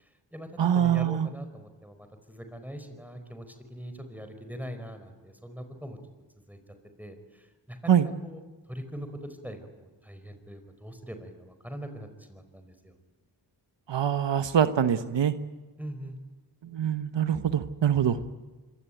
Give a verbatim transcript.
で、またちょっとね、やろうかああ。なと思ってもまた続かないしな、気持ち的にちょっとやる気出ないななんて、そんなこともちょっと続いちゃってて、なかなはい。かこう、取り組むこと自体がこう大変というか、どうすればいいかわからなくなってしまったんですよ。ああ、そうだったんですね。うんうん。うん、なるほどなるほど。